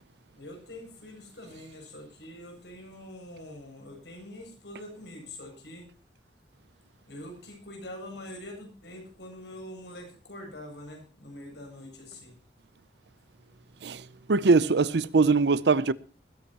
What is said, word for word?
Eu tenho filhos também, né? Só que eu tenho. Eu tenho minha esposa comigo, só que eu que cuidava a maioria do tempo quando meu moleque acordava, né? No meio da noite assim. Por que a sua esposa não gostava de